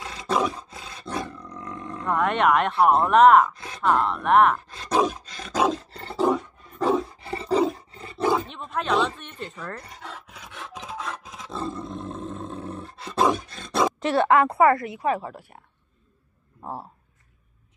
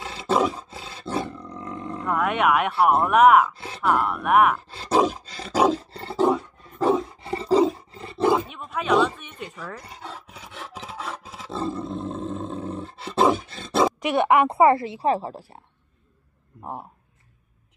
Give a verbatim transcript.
哎呀，好了好了，你不怕咬到自己嘴唇？这个按块是一块一块多少钱？哦。